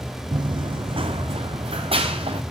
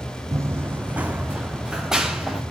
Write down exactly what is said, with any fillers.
(no speech)